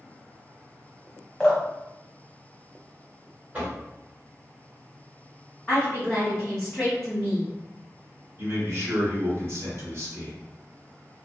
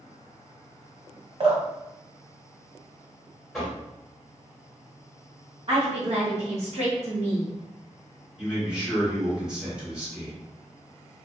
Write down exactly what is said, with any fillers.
I'd be glad you came straight to me. You may be sure he will consent to escape.